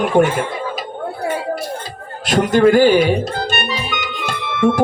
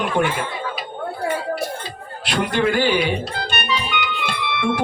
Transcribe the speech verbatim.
করে শুনতে পেরে